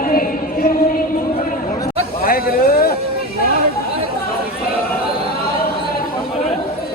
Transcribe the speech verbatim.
Waheguru